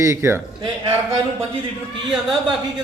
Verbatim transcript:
ਠੀਕ ਆ ਤੇ ਐਰਕਾ ਨੂੰ ਪੱਚੀ ਲੀਟਰ ਕੀ ਆਂਦਾ ਬਾਕੀ